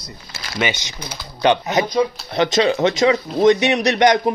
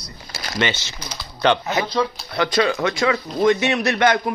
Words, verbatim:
ماشي. طب حط شورت حط شورت واديني موديل بقى يكون